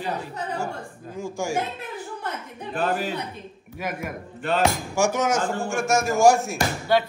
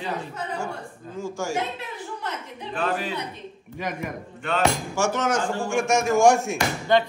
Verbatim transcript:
Nu tai. Dai pe jumate, dă-l pe jumate. Ia, ia. Da. Patroana, să bucurătați de oase? Da.